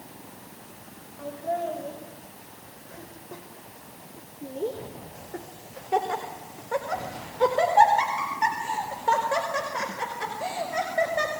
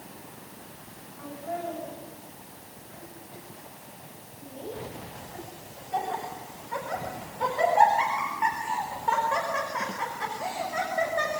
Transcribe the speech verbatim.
(no speech)